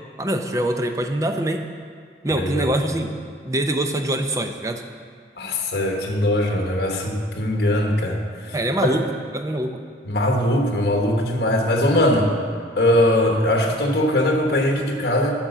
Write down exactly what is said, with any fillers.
Ah, meu, se tiver outra aí, pode me dar também. Meu, aquele negócio Beleza. assim, desde gosto só de óleo de soja, tá ligado? Nossa, que nojo, um negócio pingando, cara. Ah, ele é Mas, maluco, o cara é maluco. maluco, é maluco demais. Mas, ô, mano, ah, eu acho que estão tocando a campainha aqui de casa.